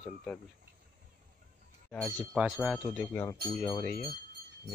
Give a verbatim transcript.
चलता भी। आज पाँचवा है तो देखो यहाँ पूजा हो रही है।